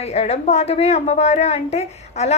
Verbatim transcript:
ఎడం భాగమే అమ్మవారా అంటే అలా